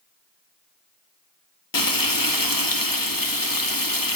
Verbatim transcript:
(no speech)